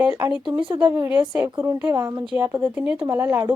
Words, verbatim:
आणि तुम्ही सुद्धा व्हिडिओ सेव्ह करून ठेवा, म्हणजे या पद्धतीने तुम्हाला लाडू